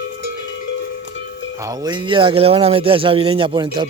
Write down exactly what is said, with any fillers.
Ah, buen día, que le van a meter a esa vileña por entrar